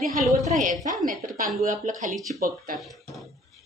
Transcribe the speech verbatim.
ते हलवत राहायचा, नाहीतर तांदूळ आपलं खाली चिपकतात.